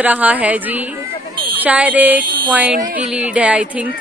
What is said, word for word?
रहा है जी, शायद एक पॉइंट की लीड है आई थिंक।